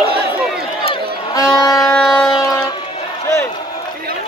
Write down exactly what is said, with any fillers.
(no speech)